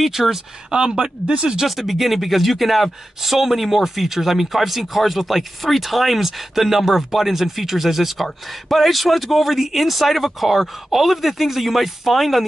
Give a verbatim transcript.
features, um, but this is just the beginning because you can have so many more features. I mean, I've seen cars with like three times the number of buttons and features as this car. But I just wanted to go over the inside of a car, all of the things that you might find on the